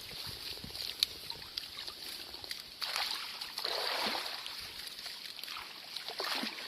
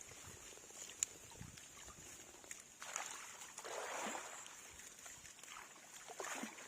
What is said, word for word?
(no speech)